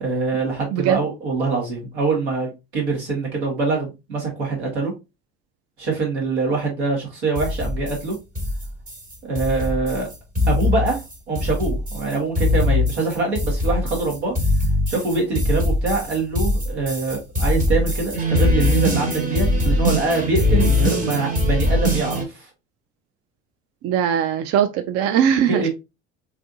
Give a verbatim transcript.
أه لحد ما بجد. أو... والله العظيم اول ما كبر سنة كده وبلغ مسك واحد قتله. شاف ان ال- الواحد ده شخصية وحشة قام جاي قتله. أه ابوه بقى، هو مش ابوه، هو يعني ابوه كده كده ميت، مش عايز احرق لك، بس في واحد خده رباه، شافه بيقتل الكلاب وبتاع، قال له آه عايز تعمل كده استغل الميزه اللي عندك ديت، لان هو لقاه بيقتل من غير ما بني ادم يعرف. ده شاطر ده. في ايه